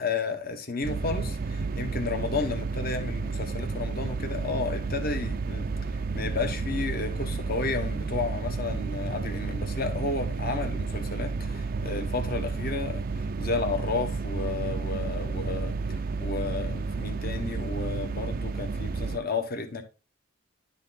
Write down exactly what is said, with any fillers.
آه، سنينه خالص. يمكن رمضان لما ابتدى يعمل مسلسلات في رمضان وكده اه ابتدى ي- ما يبقاش فيه قصة قوية من بتوع مثلا عادل إمام، بس لا هو عمل مسلسلات آه، الفترة الأخيرة زي العراف و و و ومين تاني، وبرضه كان في مسلسل اه فرقة